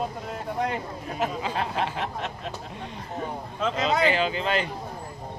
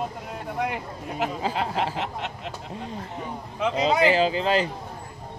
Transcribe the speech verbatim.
Okay, okay, okay, bye.